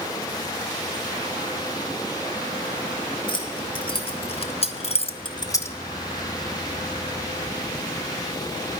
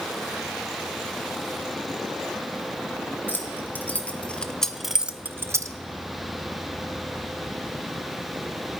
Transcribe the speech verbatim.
(no speech)